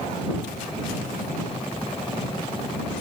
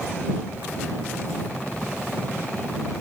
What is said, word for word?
(no speech)